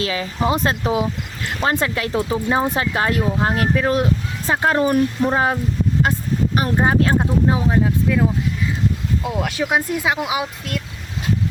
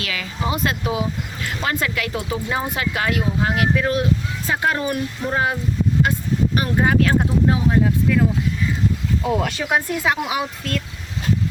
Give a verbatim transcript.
Mausad to, wansad kay to, tugnaw sad kayo hangin, pero sa karon murag as ang grabe ang katugnaw nga laps. Pero oh, as you can see sa akong outfit,